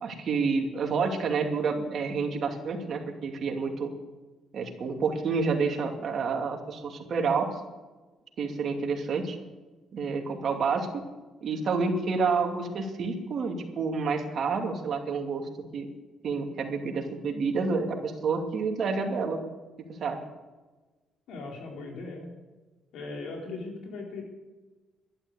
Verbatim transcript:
Acho que a vodka, né, dura, eh, rende bastante, né, porque, enfim, é muito, é tipo, um pouquinho já deixa a- as pessoas super altas. Acho que seria interessante, eh, comprar o básico. E se alguém queira algo específico, e, tipo, mais caro, sei lá, tem um gosto que quem quer beber dessas bebidas, é a pessoa que leve a dela. O que que você acha? É, eu acho uma boa ideia. É, eu acredito que vai ter.